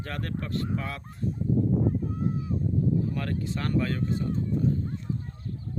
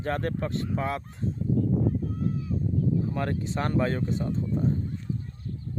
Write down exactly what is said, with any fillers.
ज़्यादा पक्षपात हमारे किसान भाइयों के साथ होता है।